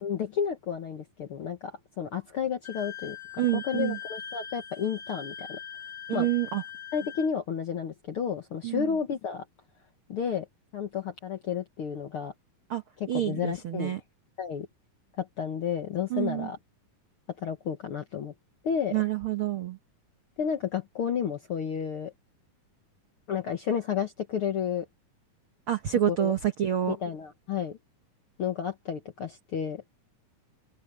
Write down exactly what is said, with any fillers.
できなくはないんですけど、なんかその扱いが違うというか、交うん換留学のうん人だとやっぱインターンみたいな、まあ、うんあ具体的には同じなんですけど、その就うん労ビザでちゃんと働けるっていうのがあ結構いいで珍しい、すね。はい、かったんで、どううんせなら働こうかなと思って、なるほど。で、なんか学校にもそういう、なんか一緒に探してくれるあ、仕事ところ先を。みたいな、はい、のがあったりとかして、